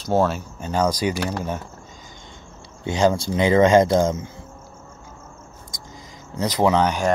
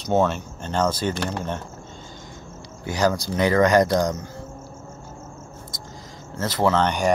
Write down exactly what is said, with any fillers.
this morning, and now this evening I'm gonna be having some nader. I had um, in this one I had